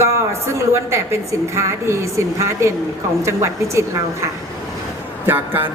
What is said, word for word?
ก็ซึ่งล้วนแต่เป็นสินค้าดีสินค้าเด่นของจังหวัดพิจิตรเราค่ะจากการ